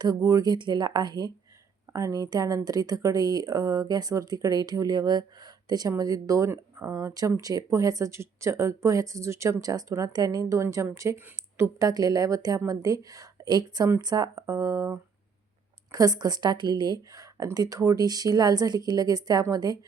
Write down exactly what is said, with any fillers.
इथं गूळ घेतलेला आहे आणि त्यानंतर इथं कढई गॅसवरती कढई ठेवल्यावर त्याच्यामध्ये दोन चमचे पोह्याचा जो च पोह्याचा जो चमचा असतो ना त्याने दोन चमचे तूप टाकलेलं आहे व त्यामध्ये एक चमचा खसखस टाकलेली आहे आणि ती थोडीशी लाल झाली की लगेच त्यामध्ये